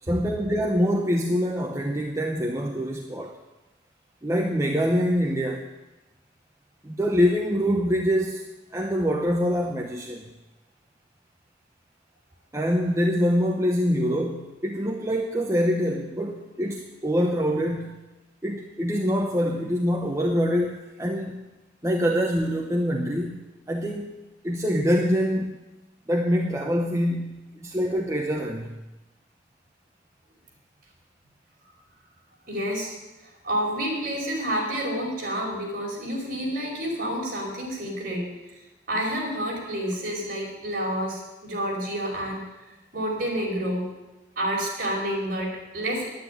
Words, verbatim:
Sometimes they are more peaceful and authentic than famous tourist spots. Like Meghalaya in India, the living root bridges and the waterfall are magician. And there is one more place in Europe. It looked like a fairy tale, but it's overcrowded. It it is not for it is not overcrowded, and like other European country, I think it's a hidden gem that make travel feel it's like a treasure hunt. Yes, offbeat places have their own charm because you feel like you found something secret. I have heard places like Laos, Georgia, and Montenegro are stunning but less